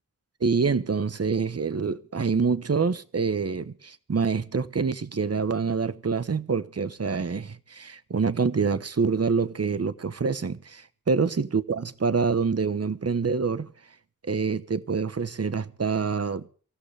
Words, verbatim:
Sí, entonces el- hay muchos eh, maestros que ni siquiera van a dar clases porque, o sea, es una cantidad absurda lo que, lo que ofrecen. Pero si tú vas para donde un emprendedor, eh, te puede ofrecer hasta